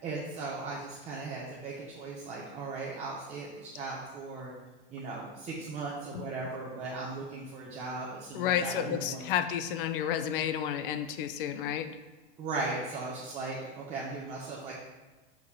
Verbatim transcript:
And so, I just kinda had to make a choice, like, "Alright, I'll stay at this job for, you know, six months or whatever, but I'm looking for a job as soon as Right, I so it can looks once" half decent on your resume, you don't wanna end too soon, right? Right, so I was just like, "Okay, I'm giving myself, like"